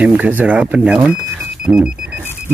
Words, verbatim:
because they're up and down. Mm.